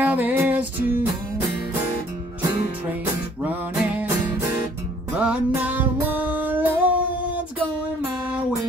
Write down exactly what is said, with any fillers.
Now there's two, two trains running, but not one load's going my way.